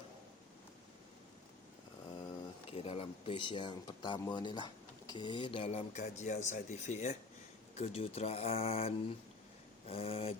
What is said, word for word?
Okey, dalam page yang pertama ni lah. Okey, dalam kajian saintifik eh, kejuruteraan uh,